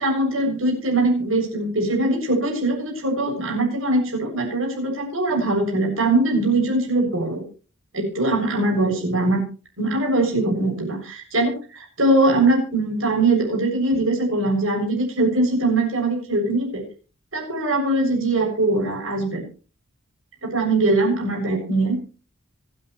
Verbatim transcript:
তার মধ্যে দুই তে মানে বেশ বেশিরভাগই ছোটই ছিল। কিন্তু ছোট আমার থেকে অনেক ছোট। বাট ওরা ছোট থাকলেও ওরা ভালো খেলে। তার মধ্যে দুই জন ছিল বড়। একটু আমা আমার বয়সী বা আমার আমার বয়সী হবে হয়তোবা। যাই হোক, তো আমরা উম তো আমি এদে ওদেরকে গিয়ে জিজ্ঞাসা করলাম যে, "আমি যদি খেলতে আসি তোমরা কি আমাকে খেলতে নিবে?" তারপর ওরা বলল যে, "জি আপু ওরা আসবে।" তারপর আমি গেলাম আমার ব্যাট নিয়ে।